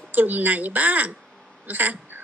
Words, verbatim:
กลุ่มไหนบ้างนะคะ